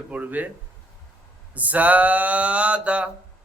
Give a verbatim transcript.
পড়বে জাদা